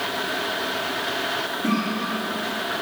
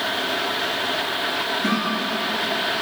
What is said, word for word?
(no speech)